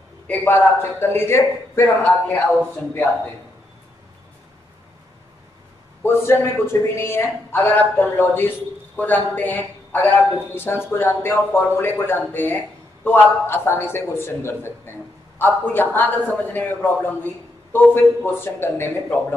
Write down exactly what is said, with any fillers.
एक बार आप चेक कर लीजिए, फिर हम अगले क्वेश्चन पे आते हैं। क्वेश्चन में कुछ भी नहीं है। अगर आप टर्मिनोलॉजीज को जानते हैं, अगर आप डेफिनेशंस को जानते हैं और फॉर्मूले को जानते हैं तो आप आसानी से क्वेश्चन कर सकते हैं। आपको यहां अगर समझने में प्रॉब्लम हुई तो फिर क्वेश्चन करने में प्रॉब्लम